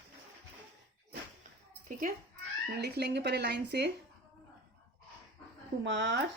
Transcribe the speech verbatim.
ठीक है, लिख लेंगे पहले लाइन से कुमार